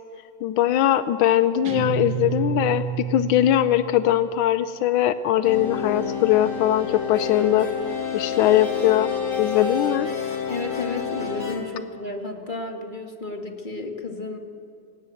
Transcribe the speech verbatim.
Bayağı beğendim ya, izledim de. Bir kız geliyor Amerika'dan Paris'e ve orada yeni bir hayat kuruyor falan. Çok başarılı işler yapıyor. İzledin mi? Evet evet izledim çok güzel. Hatta biliyorsun oradaki kızın